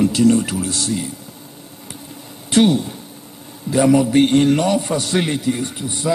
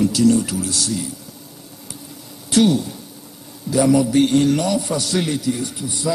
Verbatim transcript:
continue to receive. Two, there must be enough facilities to serve